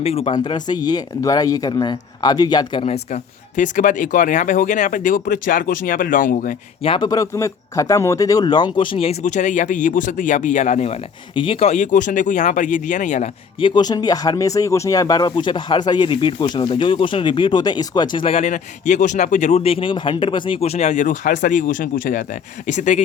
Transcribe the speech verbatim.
रूपांतरण से ये द्वारा ये करना है, आवयव याद करना है इसका। फिर इसके बाद एक और यहाँ पे हो गया ना, यहाँ पे देखो पूरे चार क्वेश्चन यहाँ पे लॉन्ग हो गए। यहाँ पे पूरा तुम्हें खत्म होते देखो लॉन्ग क्वेश्चन यहीं से पूछा जाएगा, या फिर ये पूछ सकते हैं या फिर ये लाने वाला है। ये ये क्वेश्चन देखो यहाँ पर ये दिया ना याला, ये क्वेश्चन भी हमेशा ये क्वेश्चन यहाँ बार बार पूछा, तो हर साल ये रिपीट क्वेश्चन होता है। जो क्वेश्चन रिपीट होते हैं इसको अच्छे से लगा लेना। ये क्वेश्चन आपको जरूर देखने को हंड्रेड परसेंट ये क्वेश्चन जरूर हर साल ये क्वेश्चन पूछा जाता है। इसी तरीके